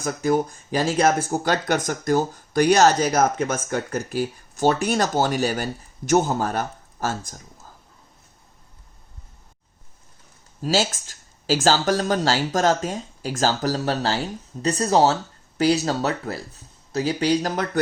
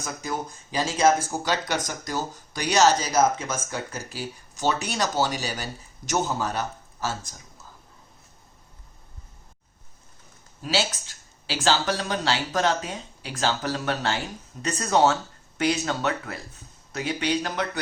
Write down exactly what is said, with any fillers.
सकते हो, यानी कि आप इसको कट कर सकते हो। तो ये आ जाएगा आपके पास कट करके फोर्टीन अपॉन इलेवन, जो हमारा आंसर होगा। नेक्स्ट एग्जाम्पल नंबर नाइन पर आते हैं। Example number nine, this is on page number twelve. तो ये पेज नंबर